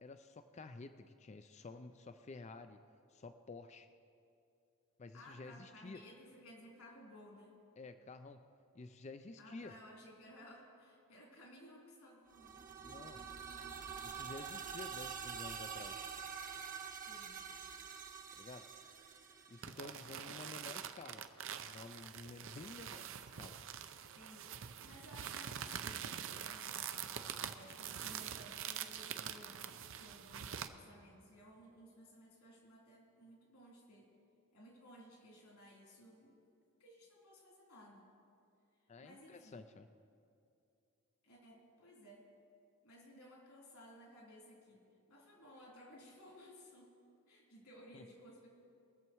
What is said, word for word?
era só carreta que tinha isso, só, só Ferrari, só Porsche. Mas isso Ah, já tá. existia. Carreta, você quer dizer carro bom, né? É, carrão. Isso já Ah, tá. existia. Eu achei que era, era caminhão que você estava falando. Não, isso já existia dez, quinze anos atrás, Sim. tá ligado? Isso eu tô dizendo numa menor escala. Uma, de uma bem menor escala. Sim. Mas eu acho mais difícil é, essa mudança de, de, de pensamentos. E é um, uns pensamentos que eu acho até muito bom de ter. É muito bom a gente questionar isso, porque a gente não pode fazer nada. É Mas enfim, interessante, né? é, pois é. Mas me deu uma cansada na cabeça aqui. Mas foi bom a troca de informação, de teoria de conspiração.